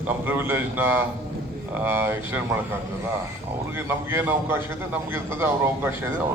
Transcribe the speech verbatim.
ನಮ್ಮ ಪ್ರಿವಿಲೇಜ್ನ ಎಕ್ಸ್ಟೆಂಡ್ ಮಾಡೋಕ್ಕಾಗ್ತದ ಅವ್ರಿಗೆ ನಮಗೇನು ಅವಕಾಶ ಇದೆ ನಮಗಿರ್ತದೆ ಅವ್ರ ಅವಕಾಶ ಇದೆ.